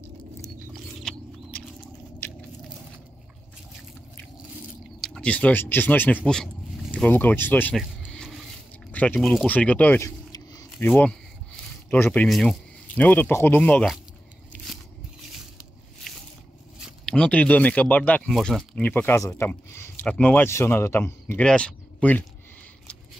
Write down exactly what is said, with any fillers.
Чесночный вкус, такой луково-чесночный. Кстати, буду кушать, готовить, его тоже применю. Его тут походу много. Внутри домика бардак, можно не показывать, там отмывать все надо, там грязь, пыль.